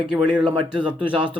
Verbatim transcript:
വഴിയുള്ള മറ്റ് തത്വശാസ്ത്ര